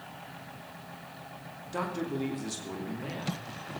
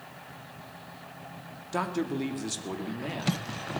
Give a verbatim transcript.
Doctor believes this boy to be mad.